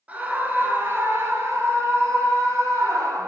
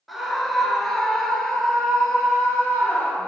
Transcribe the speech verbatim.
Ah!